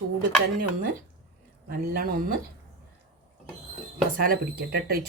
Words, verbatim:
ചൂട് തന്നെ ഒന്ന് നല്ലോണം ഒന്ന് മസാല പിടിക്കട്ടെ കേട്ടോ. ഈ